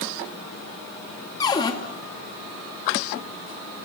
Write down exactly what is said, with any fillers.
(no speech)